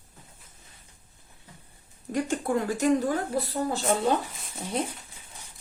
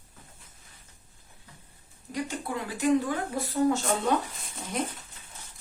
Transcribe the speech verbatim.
جبت الكرنبتين دول، بصوا ما شاء الله اهي